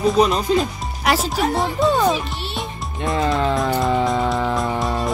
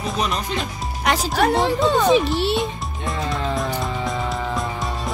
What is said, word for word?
Gua não, filha? Acha que bom conseguir.